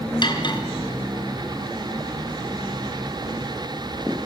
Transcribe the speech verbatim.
(no speech)